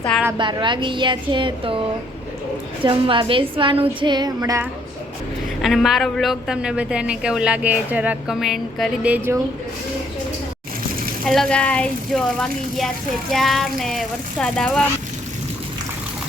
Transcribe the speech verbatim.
સાડા બાર વાગી ગયા છે તો જમવા બેસવાનું છે હમણાં. અને મારો વ્લોગ તમને બધાને કેવું લાગે જરાક કમેન્ટ કરી દેજો. હેલો ગાઈસ, જો વાગી ગયા છે ચાર ને વરસાદ આવવા